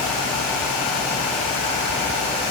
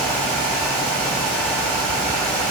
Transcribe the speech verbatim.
(no speech)